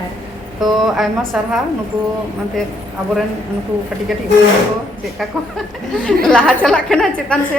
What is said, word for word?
तो आयमा सारहा नुकु मते आबोरेन नुकु कटी कटी को चेका को लाहा चला केना चेतान से